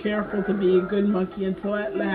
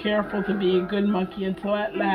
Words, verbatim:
Careful to be a good monkey until at last.